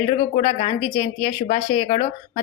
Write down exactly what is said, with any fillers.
ಎಲ್ರಿಗೂ ಕೂಡ ಗಾಂಧಿ ಜಯಂತಿಯ ಶುಭಾಶಯಗಳು.